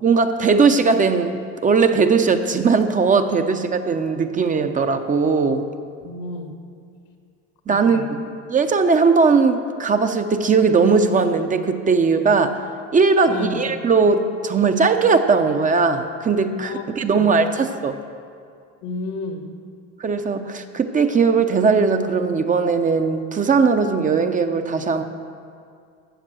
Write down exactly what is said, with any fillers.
뭔가 대도시가 된, 원래 대도시였지만 더 대도시가 된 느낌이더라고. 나는 예전에 한번 가봤을 때 기억이 너무 좋았는데 그때 이유가 일 박 이 일로 정말 짧게 갔다 온 거야. 근데 그게 너무 알찼어. 음. 그래서 그때 기억을 되살려서 그러면 이번에는 부산으로 좀 여행 계획을 다시 한번